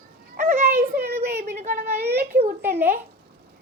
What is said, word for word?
അപ്പോൾ ഗൈസ്, ബേബിനെ കാണാൻ നല്ല ക്യൂട്ടല്ലേ?